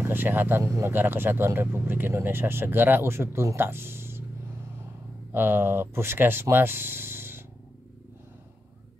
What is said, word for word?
Kesehatan Negara Kesatuan Republik Indonesia segera usut tuntas. Uh, puskesmas